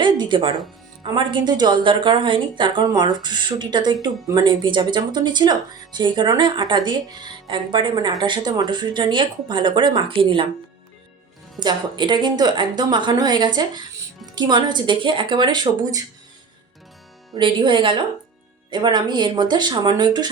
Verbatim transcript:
দিতে পারো। আমার কিন্তু জল দরকার হয়নি, তার কারণ মটরশুঁটিটা তো একটু মানে ভেজা ভেজা মতনই ছিল, সেই কারণে আটা দিয়ে একবারে মানে আটার সাথে মটরশুঁটিটা নিয়ে খুব ভালো করে মাখিয়ে নিলাম। দেখো এটা কিন্তু একদম মাখানো হয়ে গেছে। কি মনে হচ্ছে দেখে? একেবারে সবুজ রেডি হয়ে গেল। এবার আমি এর মধ্যে সামান্য একটু